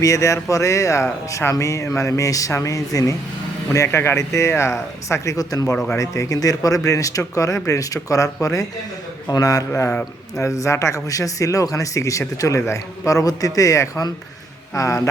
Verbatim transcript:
বিয়ে দেওয়ার পরে স্বামী মানে মেয়ের স্বামী যিনি উনি একটা গাড়িতে চাকরি করতেন, বড় গাড়িতে, কিন্তু এরপরে ব্রেন স্ট্রোক করে ব্রেন স্ট্রোক করার পরে ওনার যা টাকা পয়সা ছিল ওখানে চিকিৎসাতে চলে যায়। পরবর্তীতে এখন